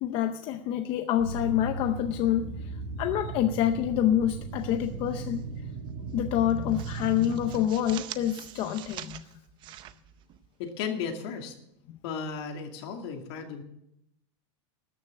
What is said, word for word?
That's definitely outside my comfort zone. I'm not exactly the most athletic person. The thought of hanging off a wall is daunting. It can be at first, but it's also incredible